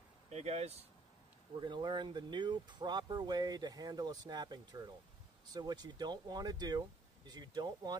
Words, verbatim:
Hey guys, we're going to learn the new proper way to handle a snapping turtle. So what you don't want to do is you don't want